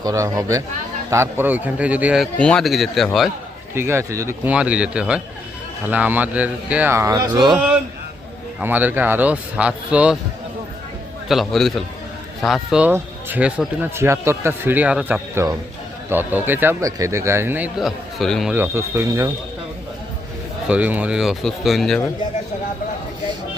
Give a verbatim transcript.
করা হবে। তারপরে ওইখান থেকে যদি কুয়া দিকে যেতে হয়, ঠিক আছে, যদি কুয়া দিকে যেতে হয় তাহলে আমাদেরকে আরও আমাদেরকে আরও সাতশো চলো ওইদিকে চলো সাতশো ছেষট্টি না ছিয়াত্তরটা সিঁড়ি আরও চাপতে হবে। ততকে চাপবে, খেতে কাজ নেই তো, শরীর মরি অসুস্থ হয়ে যাবে, শরীর মরি অসুস্থ হয়ে যাবে।